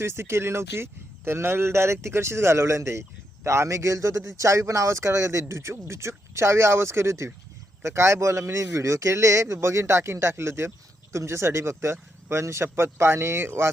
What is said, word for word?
व्यवस्थित केली नव्हती तर नळ डायरेक्ट तिकडशीच घालवलं आणि ते तर आम्ही गेलतो तर ती चावी पण आवाज करायला गेली ढुचूक ढुचूक चावी आवाज करी होती तर काय बोला मी व्हिडिओ केले बघीन टाकीन टाकले होते तुमच्यासाठी फक्त पण शपथ पाणी वाच